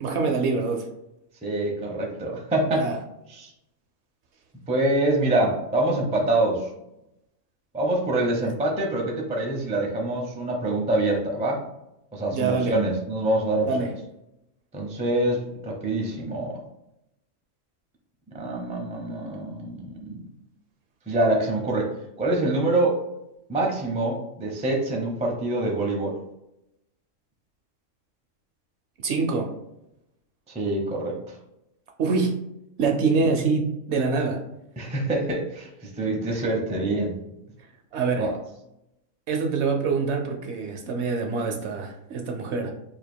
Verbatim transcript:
Mohamed Ali, ¿verdad? Sí, correcto. Ya. Pues mira, vamos empatados. Vamos por el desempate, pero ¿qué te parece si la dejamos una pregunta abierta, va? O sea, sin Ya, dale. opciones, no nos vamos a dar opciones. Dale. Entonces, rapidísimo. Ah, ma, ma, ma. Pues ya, la que se me ocurre. ¿Cuál es el número máximo de sets en un partido de voleibol? Cinco. Sí, correcto. Uy, la tiene así de la nada. Tuviste suerte, bien. A ver, Vamos. esta te la voy a preguntar porque está media de moda esta, esta mujer.